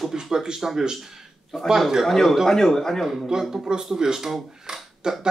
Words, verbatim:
kupisz po jakiś tam, wiesz, partiach. Anioły, to, anioły, anioły. To po prostu, wiesz, no... Ta, ta